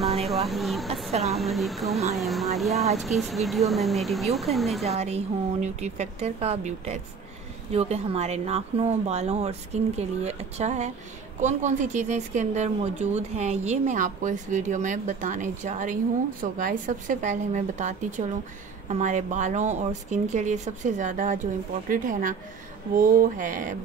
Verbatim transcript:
अस्सलामुअलैकुम, I am Maria. आज की इस वीडियो में मैं रिव्यू करने जा रही हूँ न्यूट्रीफैक्टर का ब्यूटेक्स, जो कि हमारे नाखूनों, बालों और स्किन के लिए अच्छा है। कौन कौन सी चीज़ें इसके अंदर मौजूद हैं ये मैं आपको इस वीडियो में बताने जा रही हूँ। सो गाइस, सबसे पहले मैं बताती चलूँ, हमारे बालों और स्किन के लिए सबसे ज़्यादा जो इम्पोर्टेंट है ना, वो है